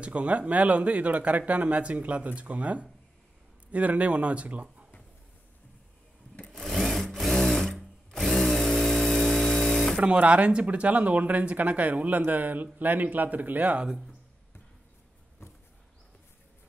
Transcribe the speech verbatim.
வச்சுக்கோங்க. மேலே வந்து இதோட கரெக்டான மேட்சிங் கிளாத் வச்சுக்கோங்க. இது ரெண்டையும் ஒன்றா வச்சுக்கலாம். இப்போ நம்ம ஒரு அரை இன்ச்சு பிடிச்சாலும் அந்த ஒன்றரை இன்ச்சு கணக்காயிரும். உள்ள அந்த லைனிங் கிளாத் இருக்கு இல்லையா, அது